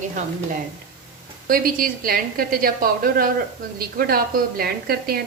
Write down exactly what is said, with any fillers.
हम ब्लेंड कोई भी चीज़ ब्लेंड करते जब पाउडर और लिक्विड आप ब्लेंड करते हैं